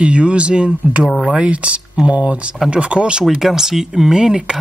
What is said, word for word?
using the right mods. And of course we're gonna see many